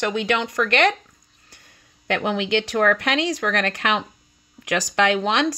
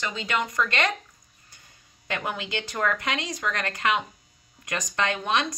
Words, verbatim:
So we don't forget that when we get to our pennies, we're going to count just by one.